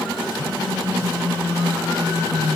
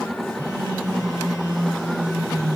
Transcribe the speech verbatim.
(no speech)